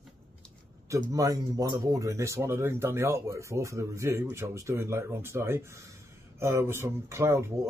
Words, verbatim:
the main one of ordering this one I'd even done the artwork for, for the review, which I was doing later on today, uh, was from Cloudwater